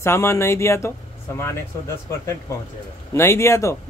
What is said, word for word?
सामान नहीं दिया तो? सामान एक सौ दस परसेंट पहुँचेगा। नहीं दिया तो?